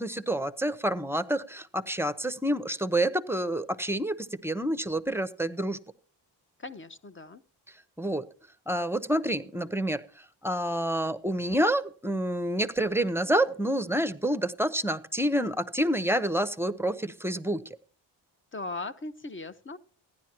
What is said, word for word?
ситуациях, форматах общаться с ним, чтобы это п общение постепенно начало перерастать в дружбу. Конечно, да. Вот. А, вот смотри, например, а, у меня, м, некоторое время назад, ну, знаешь, был достаточно активен активно я вела свой профиль в "Фейсбуке". Так, интересно.